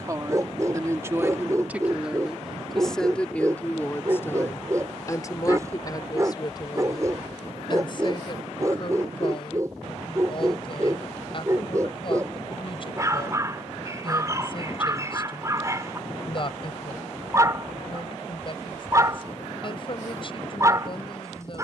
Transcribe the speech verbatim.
card, and enjoin him particularly to send it in to Lord Stein, and to mark the address written on it, and send him a current volume all day after one o'clock at the Regent Club in Saint James Street, not at home. And from which he drew only